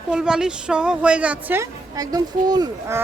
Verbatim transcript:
কোলবালিশ সহ হয়ে যাচ্ছে একদম ফুল